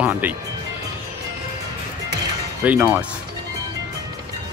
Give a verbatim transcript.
responding. Very nice.